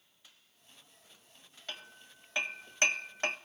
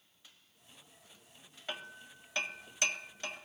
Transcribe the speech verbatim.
(no speech)